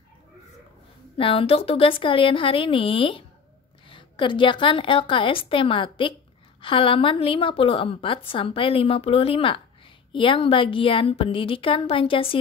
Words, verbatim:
Nah, untuk tugas kalian hari ini, kerjakan L K S tematik halaman lima puluh empat sampai lima puluh lima yang bagian pendidikan Pancasila